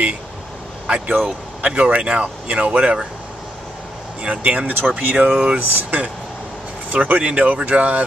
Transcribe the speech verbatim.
I'd go, I'd go right now, you know, whatever. You know, damn the torpedoes, throw it into overdrive.